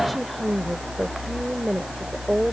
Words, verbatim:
She hung with for a few minutes at the old